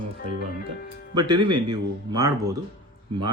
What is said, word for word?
Five ಅಂತ. But anyway ನೀವು ಮಾಡ್ಬೋದು.